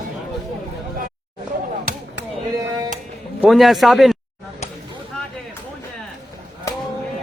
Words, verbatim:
ဘုံညာစားပင်